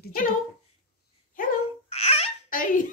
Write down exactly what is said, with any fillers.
Hello. Hello. Ay.